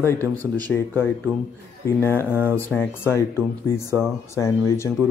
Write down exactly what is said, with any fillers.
items ഉണ്ട്, shake ആയിട്ടും പിന്നെ സ്നാക്സ് ആയിട്ടും പിസ്സ, സാൻഡ്വിച്ച്,